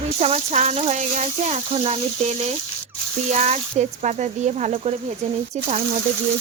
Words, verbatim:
Piece আমার ছাড়ানো হয়ে গেছে। এখন আমি তেলে পেঁয়াজ তেজপাতা দিয়ে ভালো করে ভেজে নিচ্ছি। তার মধ্যে দিয়ে